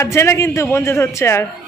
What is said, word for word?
পারছে না কিন্তু বঞ্জে ধরছে আর